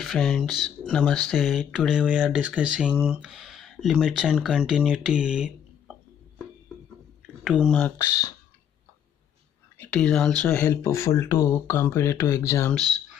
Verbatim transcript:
Friends, namaste. Today we are discussing limits and continuity, two marks. It is also helpful to competitive exams.